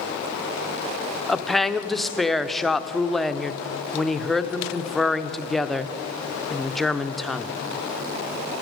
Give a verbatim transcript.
A pang of despair shot through Lanyard when he heard them conferring together in the German tongue.